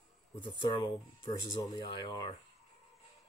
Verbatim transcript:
with the thermal versus on the I R.